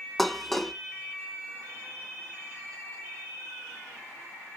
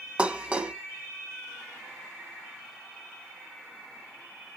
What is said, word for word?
(no speech)